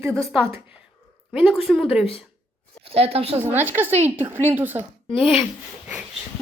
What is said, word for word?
ти достати. Він якось умудрився. В тебе там що, заначка стоїть в тих плінтусах? Ні.